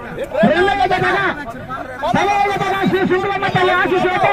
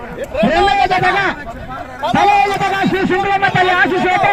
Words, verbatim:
రెండవ జత